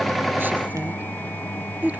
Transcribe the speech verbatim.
Okay. It